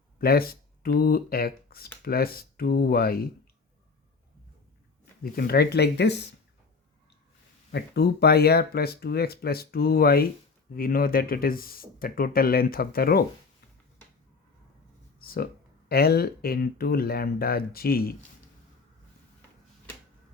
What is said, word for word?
plus two x plus two y. We can write like this. But two pi r plus two x plus two y, we know that it is the total length of the row. So L into lambda g